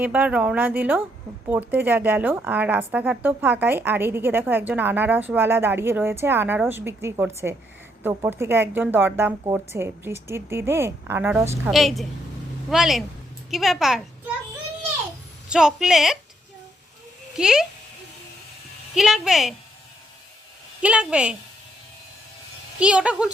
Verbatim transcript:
এবার রওনা দিল, পড়তে যা গেল। আর রাস্তাঘাট তো ফাঁকাই, আর এইদিকে দেখো একজন আনারসওয়ালা দাঁড়িয়ে রয়েছে, আনারস বিক্রি করছে। তো ওপর থেকে একজন দরদাম করছে, বৃষ্টির দিনে আনারস খাবে। এই যে বলেন কি ব্যাপার? চকলেট? কি কি লাগবে? কি লাগবে? কি ওটা খুলছো?